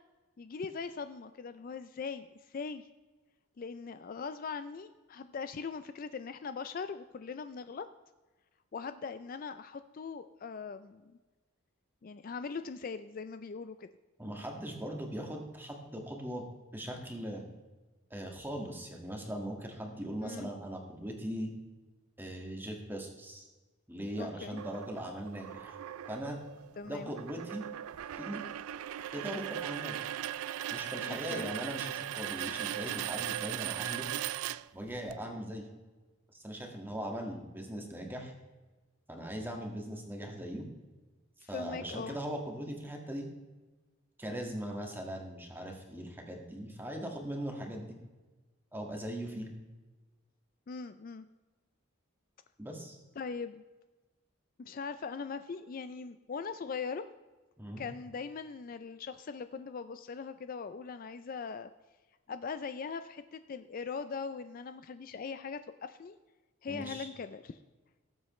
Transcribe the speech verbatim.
يجيلي زي صدمة كده اللي هو ازاي ازاي لان غصب عني هبدأ اشيله من فكرة ان احنا بشر وكلنا بنغلط، وهبدأ ان انا احطه يعني هعمل له تمثال زي ما بيقولوا كده. ومحدش برضو بياخد حد قدوة بشكل آه خالص. يعني مثلا ممكن حد يقول مثلا انا قدوتي آه جيف بيزوس. ليه؟ علشان ده راجل اعمال ناجح، فانا ده قدوتي في اداره الاعمال مش في الحياه. يعني انا مش مش جاي بتعامل زي ما انا عامل واجي اعمل زيه، بس انا شايف ان هو عمل بيزنس ناجح فانا عايز اعمل بيزنس ناجح زيه، فعشان كده هو قدوتي في الحته دي. كاريزما مثلا، مش عارف ايه الحاجات دي، فعايز اخد منه الحاجات دي او ابقى زيه فيها. امم بس طيب مش عارفة أنا ما في يعني وأنا صغيرة مم. كان دايما الشخص اللي كنت ببص لها كده وأقول أنا عايزة أبقى زيها في حتة الإرادة وإن أنا ما اخليش أي حاجة توقفني هي هيلين ماشي كيلر.